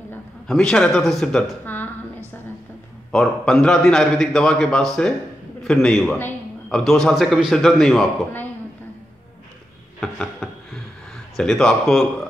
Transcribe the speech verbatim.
हमेशा रहता था सिर दर्द? हाँ हमेशा रहता था। और पंद्रह दिन आयुर्वेदिक दवा के बाद से फिर नहीं हुआ? नहीं हुआ। अब दो साल से कभी सिर दर्द नहीं हुआ आपको? नहीं होता है। चलिए, तो आपको